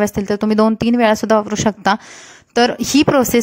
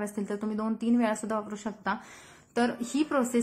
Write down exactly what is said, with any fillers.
असतील तर तुम्ही दोन तीन वेळा सुद्धा वापरू शकता. तर ही प्रोसेस